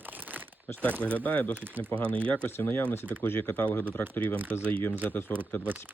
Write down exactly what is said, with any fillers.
Ось так виглядає, досить непоганої якості. В наявності також є каталоги до тракторів ем те зет, ю ем зет сорок Т двадцять